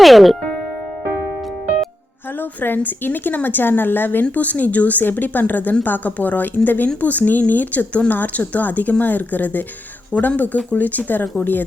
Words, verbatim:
Fail. Hello friends, இன்றைக்கி நம்ம சேனலில் வெண்பூசணி ஜூஸ் எப்படி பண்ணுறதுன்னு பார்க்க போகிறோம். இந்த வெண்பூசணி நீர்ச்சத்தும் நார்ச்சத்தும் அதிகமாக இருக்கிறது, உடம்புக்கு குளிர்ச்சி தரக்கூடியது.